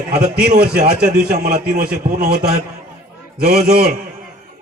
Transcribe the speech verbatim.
आता तीन वर्ष आजच्या दिवशी आम्हाला तीन वर्ष पूर्ण होत आहेत. जवळजवळ